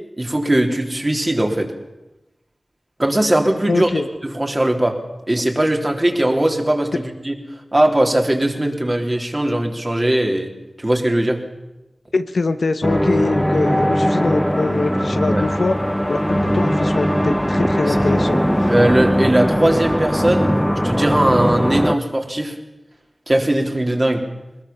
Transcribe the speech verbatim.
il faut que tu te suicides en fait. Comme ça, c'est un peu plus dur Ok. de, de franchir le pas. Et c'est pas juste un clic, et en gros, c'est pas parce que tu te dis, ah, bah, ça fait deux semaines que ma vie est chiante, j'ai envie de changer, et tu vois ce que je veux dire? C'est très intéressant. Ok, donc, euh, j'ai besoin d'en d'en réfléchir à deux Ouais. fois, alors que pour toi, le faisceau un thème très très intéressant. Euh, le- et la troisième personne, je te dirais un, énorme sportif qui a fait des trucs de dingue.